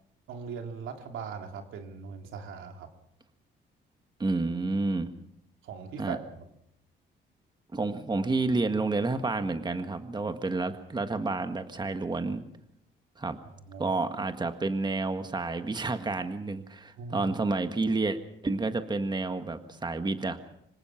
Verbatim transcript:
โรงเรียนรัฐบาลนะครับเป็นโรงเรียนสหครับอืมของพี่แฟนอ่าของของพี่เรียนโรงเรียนรัฐบาลเหมือนกันครับแต่ว่าเป็นรัฐรัฐบาลแบบชายล้วนครับอ๋อก็อาจจะเป็นแนวสายวิชาการนิดนึงอืตอนสมัยมพี่เรียนก็จะเป็นแนวแบบสายวิทย์อะ